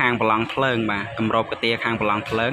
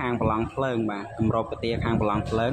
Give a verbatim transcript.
างบอลเพลิงมา กำรบกระเตียข้างบอลเพลิง